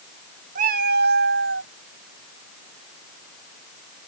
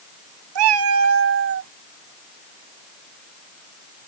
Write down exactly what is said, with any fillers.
(no speech)